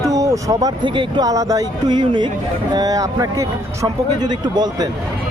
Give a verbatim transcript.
একটু সবার থেকে একটু আলাদা, একটু ইউনিক, আপনাকে সম্পর্কে যদি একটু বলতেন।